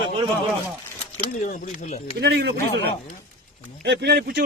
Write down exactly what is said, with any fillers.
பின்னாடி பின்னாடி